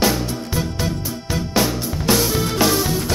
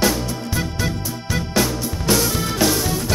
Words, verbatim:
(no speech)